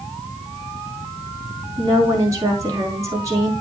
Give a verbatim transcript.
No one interrupted her until Jane